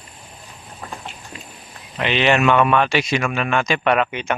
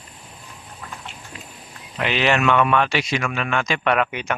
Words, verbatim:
Ayan mga kamatiks, sinom na natin para kitang